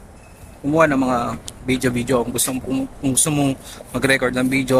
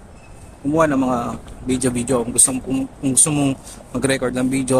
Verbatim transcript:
kumuha ng mga video-video. Kung gusto, kung, kung gusto mong mag-record ng video,